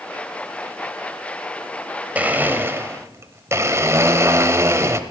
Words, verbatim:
(no speech)